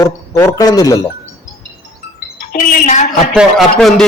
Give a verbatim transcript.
ഓർക്കണമെന്നില്ലല്ലോ. അപ്പൊ അപ്പൊ എന്ത്